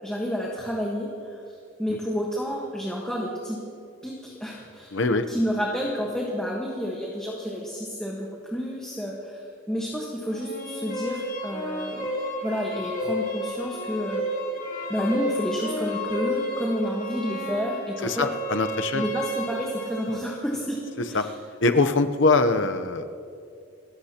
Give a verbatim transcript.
j'arrive à la travailler, mais pour autant, j'ai encore des petits pics Oui, oui. qui me rappellent qu'en fait, bah oui, il y a des gens qui réussissent beaucoup plus, heu, mais je pense qu'il faut juste se dire, heu, voilà et prendre conscience que, heu, bah nous, on fait les choses comme on peut, comme on a envie de les faire et C'est qu'en fait, ça, à notre échelle. ne pas se comparer, c'est très important aussi. C'est ça et au fond de toi, heu